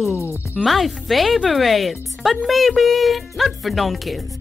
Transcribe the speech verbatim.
My favorite, but maybe not for donkeys.